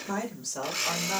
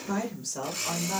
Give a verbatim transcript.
tried himself on